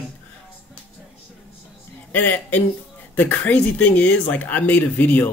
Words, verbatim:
And and the crazy thing is, like, I made a video